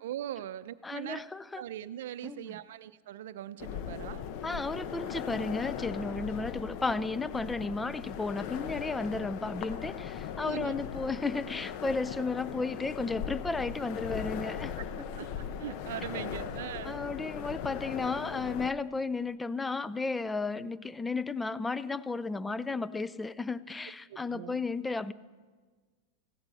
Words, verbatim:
ஓ! ரெண்டு மணி ஆனா நேரம் அவரு எந்த வேலையும் ம். செய்யாம நீங்க சொல்றத கவனிச்சுட்டு இருப்பாரா? ஆ அவரு புரிஞ்சுப்பாருங்க. சரி நான் ரெண்டு மணி நேரத்துக்கு கூட "அப்பா நீ என்ன பண்ற? நீ மாடிக்கு போ. நான் பின்னாடியே வந்துர்றேன்ப்பா" அப்டின்ட்டு அவரு வந்து போ போய் ரெஸ்ட் ரூம் எல்லாம் போயிட்டு கொஞ்சம் ப்ரிப்பேர் ஆயிட்டு வந்துருவாருங்க. அருமைங்க. அ. அப்டிங்கும்போது பார்த்தீங்கன்னா, அ மேல போய் நின்னுட்டோம்னா, அப்டியே நிக்க நின்னுட்டு மா மாடிக்கு தான் போறதுங்க. மாடி தான் நம்ம பிளேஸு. அங்க போய் நின்னுட்டு அப்டி